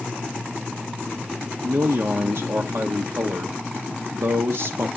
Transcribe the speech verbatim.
Mill yarns are highly colored, though spun.